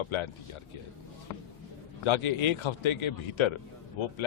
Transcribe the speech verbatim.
plan तैयार किया है ताकि एक हफ्ते के भीतर वो प्लान